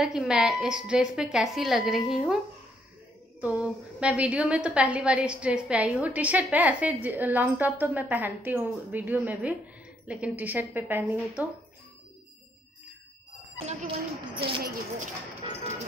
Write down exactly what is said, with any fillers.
कि मैं इस ड्रेस पे कैसी लग रही हूँ। तो मैं वीडियो में तो पहली बार इस ड्रेस पे आई हूँ, टी शर्ट पे। ऐसे लॉन्ग टॉप तो मैं पहनती हूँ वीडियो में भी, लेकिन टी शर्ट पे पहनी हूँ। तो